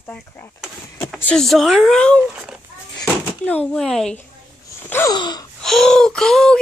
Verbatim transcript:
that crap. Cesaro? No way. Oh, Cole!